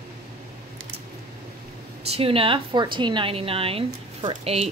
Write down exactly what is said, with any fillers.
Tuna, fourteen ninety-nine for eight